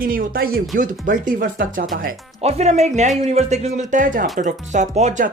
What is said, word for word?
नहीं होता, ये युद्ध मल्टीवर्स तक जाता है और फिर हमें एक नया यूनिवर्स देखने को मिलता है जहां पर डॉक्टर साहब पहुंच जाते